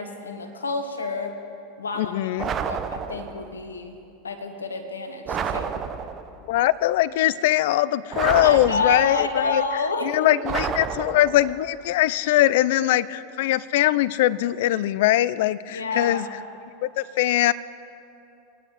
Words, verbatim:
in the culture, while Mhm. I think would be like a good advantage. Well, I feel like you're saying all the I pros, right? Like, you're, like, know, leaning I know. towards, like, "Maybe I should," and then, like, for your family trip, do Italy, right? Like, 'cause Yeah. with the fam